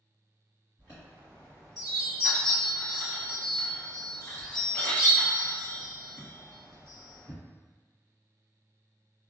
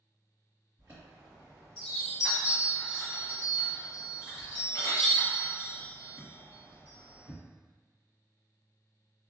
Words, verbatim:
(no speech)